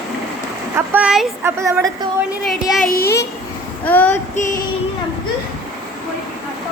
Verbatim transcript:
അപ്പോൾ ഗൈസ്, അപ്പോൾ നമ്മുടെ തോണി റെഡിയായി. ഓക്കെ, ഇനി നമുക്ക്